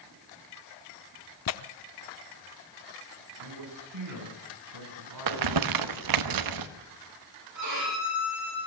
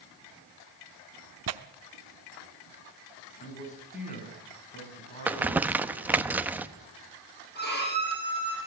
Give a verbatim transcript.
You will feel that the body